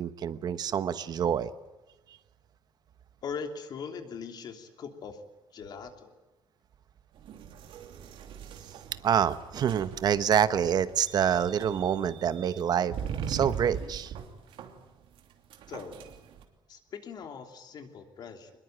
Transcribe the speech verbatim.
can bring so much joy. Or a truly delicious scoop of gelato. Ah, exactly. It's the little moment that make life so rich. Totally. Speaking of simple pleasure,